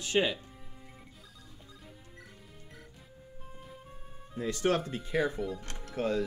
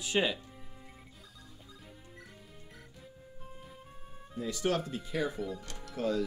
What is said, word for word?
Shit. Now you still have to be careful, because